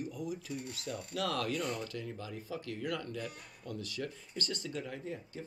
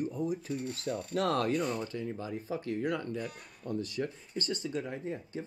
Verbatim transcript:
You owe it to yourself. No, you don't owe it to anybody. Fuck you. You're not in debt on this shit. It's just a good idea. Give